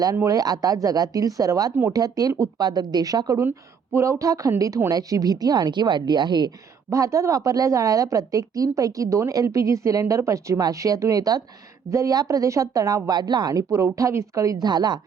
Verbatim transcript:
त्यामुळे आता जगातील सर्वात मोठ्या तेल उत्पादक देशाकडून पुरवठा खंडित होण्याची भीती आणखी वाढली आहे। भारतात वापरल्या जाणाऱ्या प्रत्येक तीन पैकी दोन एल पी जी सिलेंडर पश्चिम आशियातून येतात। जर या प्रदेशात तणाव वाढला आणि पुरवठा विस्कळीत झाला